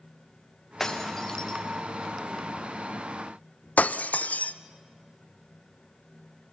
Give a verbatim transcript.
(no speech)